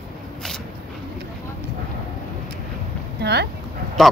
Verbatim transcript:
Hả?